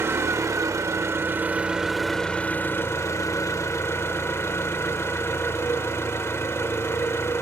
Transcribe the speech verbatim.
(no speech)